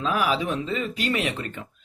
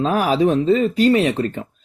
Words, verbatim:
அது வந்து தீமையை குறிக்கும்.